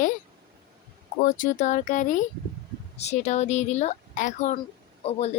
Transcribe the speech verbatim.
কচু তরকারি, সেটাও দিয়ে দিল। এখন ও বলে